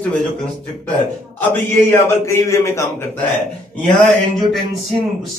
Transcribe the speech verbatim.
वेजोकंस्ट्रिक्टर। अब ये यहाँ पर कई वे में काम करता है। यहाँ एंजियोटेंसिन